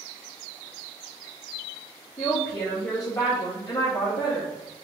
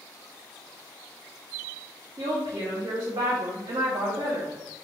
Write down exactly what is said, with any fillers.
The old piano here is a bad one, and I bought a better.